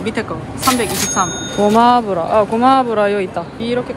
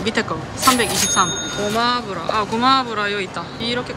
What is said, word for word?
밑에 거 삼백이십삼. 고마워라. 아 고마워라 여기 있다. 이렇게